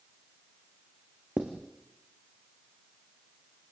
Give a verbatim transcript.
(no speech)